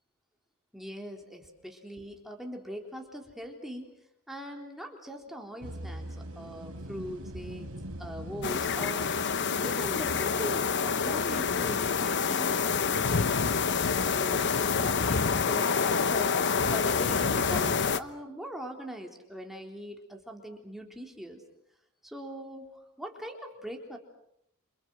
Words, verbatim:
Yes, especially uh, when the breakfast is healthy and not just oil snacks, uh, fruits, eggs, uh, oats, or even the protein uh, protein drinks uh, uh, for the day becomes uh, more organized when I eat uh, something nutritious. So, what kind of breakfast?